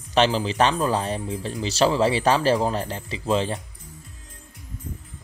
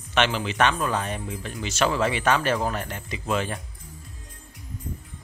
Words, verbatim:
tay mười tám đô lại, mười sáu, mười bảy, mười tám đeo con này đẹp tuyệt vời nha.